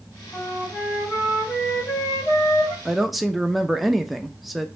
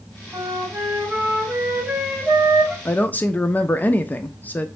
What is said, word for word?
I don't seem to remember anything, said